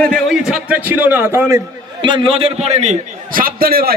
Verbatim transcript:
ওই ছাত্র ছিল না, কারণ আমার নজর পড়েনি। সাবধানে ভাই।